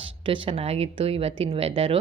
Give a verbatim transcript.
ಅಷ್ಟು ಚೆನ್ನಾಗಿತ್ತು ಇವತ್ತಿನ ವೆದರು.